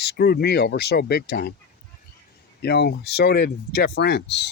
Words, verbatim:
screwed me over so big time. You know, so did Jeff Rentz.